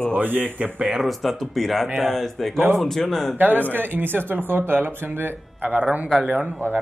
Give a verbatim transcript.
Oye, qué perro está tu pirata. Mira, este, ¿Cómo luego, funciona? Cada vez que inicias tú el juego te da la opción de agarrar un galeón o agarrar